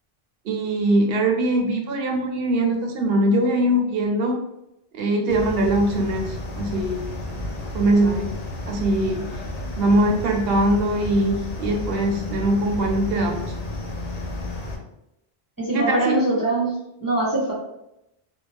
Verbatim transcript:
Y Airbnb podríamos ir viendo esta semana. Yo voy a ir viendo eh, y te voy a mandar las opciones así por mensaje. Así vamos descartando y, y después vemos con cuál nos quedamos. ¿Qué Encima tal para si nosotras no hace falta.